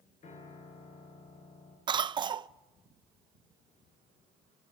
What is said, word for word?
(no speech)